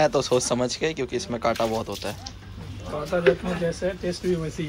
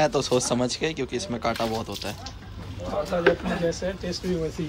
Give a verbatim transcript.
तो सोच समझ के, क्योंकि इसमें कांटा बहुत होता है। कांटा जितना जैसे टेस्ट भी वैसे ही।